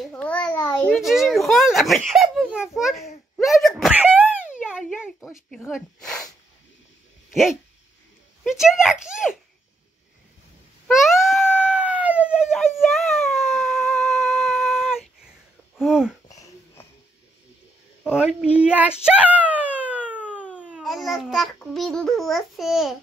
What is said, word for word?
Me desenrola, por favor. Ai, ai, ai, tô espirrando. Ei, me tira daqui. Ai, ai, ai, ai. Oh. Oi, me achou. Ela tá comendo você.